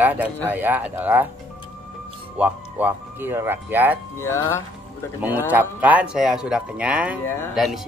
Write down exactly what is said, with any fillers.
Dan saya adalah wak wakil rakyat. Ya, mengucapkan saya sudah kenyang. Ya. Dan